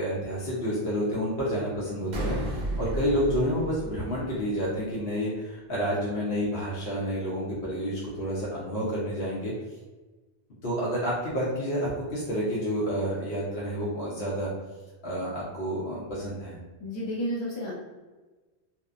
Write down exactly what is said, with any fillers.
ऐतिहासिक जो स्थल होते हैं उन पर जाना पसंद होता है और कई लोग जो हैं वो बस भ्रमण के लिए जाते हैं कि नए राज्य में नई भाषा, नए लोगों के परिवेश को थोड़ा-सा अनुभव करने जाएँगे। तो अगर आपकी बात की जाए आपको किस तरह की जो अ, यात्रा है वो बहुत ज़्यादा अ, आपको अ, पसंद है? जी देखिए, जो सबसे